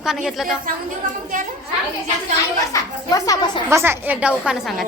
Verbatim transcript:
उखाणं घेतलं तर बसा बसा बसा एकदा उखाणं सांगा.